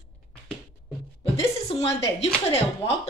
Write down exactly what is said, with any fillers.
But this is one that you could have walked